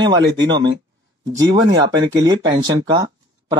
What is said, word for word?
आने वाले दिनों में जीवन यापन के लिए पेंशन का